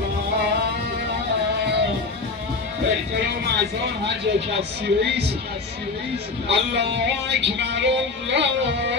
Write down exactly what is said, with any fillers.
احترام اذان هر جا که هستی رئیس. الله اکبر الله